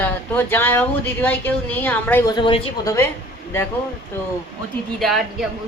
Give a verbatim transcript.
তো জামাইবাবু দিদিভাই কেউ নেই, আমরাই বসে পড়েছি প্রথমে। দেখো তো অতিথিরা